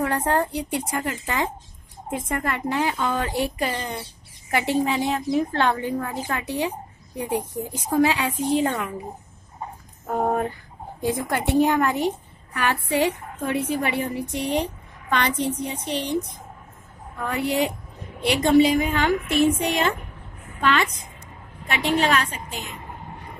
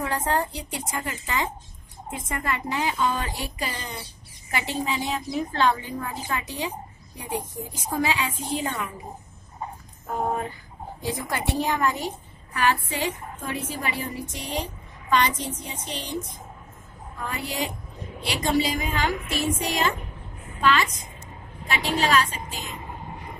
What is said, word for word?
थोड़ा सा ये तिरछा कटता है, तिरछा काटना है। और एक कटिंग मैंने अपनी फ्लावरिंग वाली काटी है, ये देखिए, इसको मैं ऐसे ही लगाऊंगी। और ये जो कटिंग है हमारी हाथ से थोड़ी सी बड़ी होनी चाहिए, पाँच इंच या छः इंच। और ये एक गमले में हम तीन से या पाँच कटिंग लगा सकते हैं।